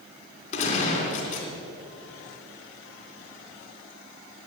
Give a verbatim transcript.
(no speech)